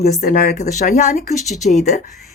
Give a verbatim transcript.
gösterirler arkadaşlar. Yani kış çiçeğidir.